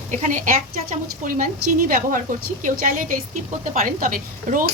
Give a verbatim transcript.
এখানে এক চা চামচ পরিমাণ চিনি ব্যবহার করছি। কেউ চাইলে এটা স্কিপ করতে পারেন, তবে রোজ